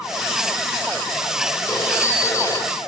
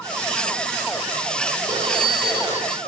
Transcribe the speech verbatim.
(no speech)